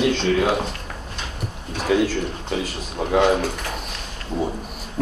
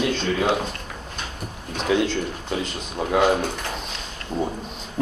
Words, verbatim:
Бесконечный ряд, бесконечное количество слагаемых. Вот.